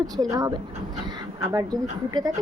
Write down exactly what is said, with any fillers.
ছেলে হবে। আবার যদি ফুটে থাকে